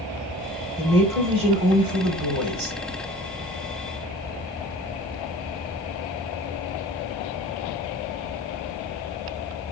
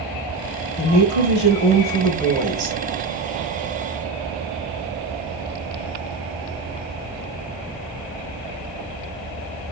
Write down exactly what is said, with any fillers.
The new provision on for the boys.